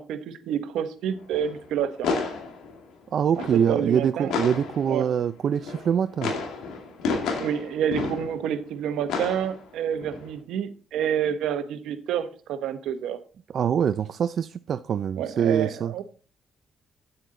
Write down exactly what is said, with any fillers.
On fait tout ce qui est crossfit et musculation. Ah, ok, il y sept a, heures il du y a des matin. cours, il y a des cours Ouais. euh, collectifs le matin. Oui, il y a des cours collectifs le matin, euh, vers midi et vers dix-huit heures jusqu'à vingt-deux heures. Ah ouais, donc ça c'est super quand même. Ouais. C'est Et ça.